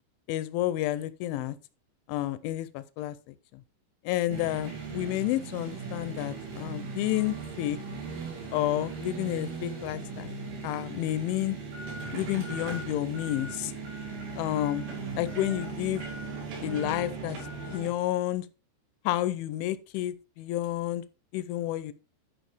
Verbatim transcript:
is what we are looking at um, in this particular section. And uh, we may need to understand that um, being fake or living a fake lifestyle uh, may mean living beyond your means. Um, like when you live a life that's beyond how you make it, beyond even what you